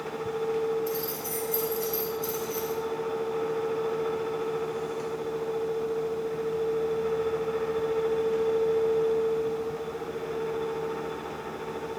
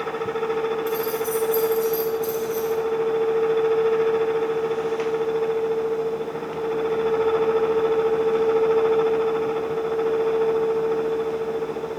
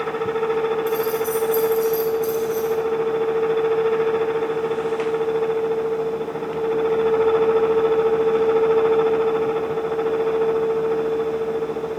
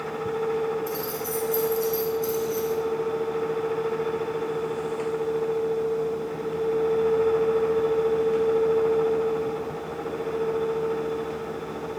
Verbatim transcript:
(no speech)